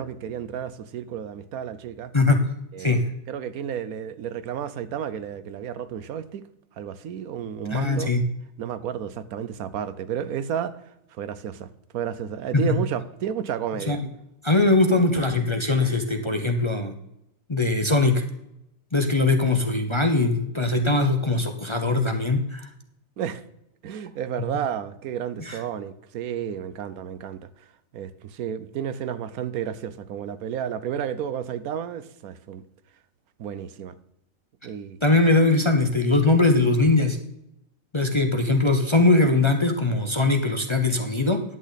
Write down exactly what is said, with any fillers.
que quería entrar a su círculo de amistad, la chica. Eh, Sí. Creo que King le, le- le reclamaba a Saitama que le, que le había roto un joystick, algo así, o un, un Ah, mando. sí. No me acuerdo exactamente esa parte, pero esa fue graciosa. Fue graciosa. Eh, tiene mucha, tiene mucha O sea, comedia. a mí me gustan mucho las inflexiones, este, por ejemplo, de Sonic. Ves que lo ve como su rival y para Saitama como su acusador también. Es verdad, qué grande Sonic. Sí, me encanta, me encanta. Eh, sí, tiene escenas bastante graciosas, como la pelea, la primera que tuvo con Saitama, esa fue buenísima. Y También me dan risa, este, los nombres de los ninjas. Ves que, por ejemplo, son muy redundantes como Sonic, velocidad del sonido.